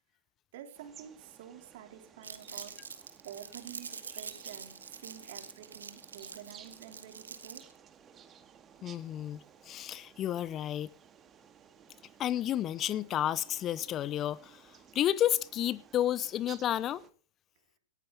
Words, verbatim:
There's something so satisfying about opening the fridge and seeing everything organized and ready to go. Hmm. You are right. And you mentioned tasks list earlier. Do you just keep those in your planner?